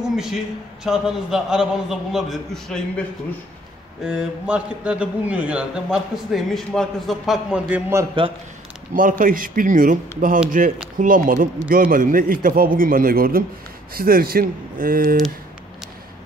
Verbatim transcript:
Uygun bir şey çantanızda, arabanızda bulunabilir. üç lira yirmi beş kuruş. E, marketlerde bulunuyor genelde. Markası neymiş? Markası da Pacman diye bir marka. Markayı hiç bilmiyorum. Daha önce kullanmadım, görmedim de. İlk defa bugün ben de gördüm. Sizler için e,